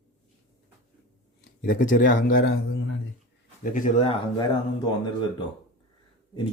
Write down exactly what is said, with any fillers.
ഇതൊക്കെ ചെറിയ അഹങ്കാരം ഇതൊക്കെ ചെറുതായ അഹങ്കാരമാണെന്ന് തോന്നരുത് കേട്ടോ.